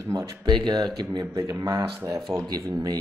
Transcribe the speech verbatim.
much bigger, giving me a bigger mass, therefore giving me